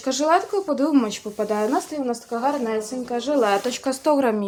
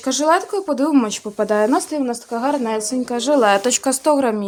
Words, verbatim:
Жилеткою подивимось, попадає. На слів у нас така гарнесенька жилеточка, сто грамів.